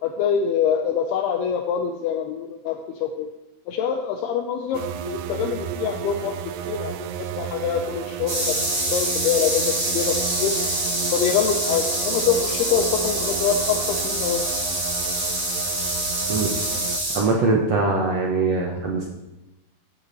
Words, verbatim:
هتلاقي الاسعار عاديه خالص زي ما بيقولوا انها رخيصه وكده. عشان اسعار المصيف بيستغلوا ان في عندهم مصر كتير بتسمع حاجات طول الشهور بتاعت الصيف اللي هي الاجازه الكبيره في الصيف، فبيغلوا الحاجه. انما في الشتاء السفر بيبقى ارخص منه. عامة انت يعني حمست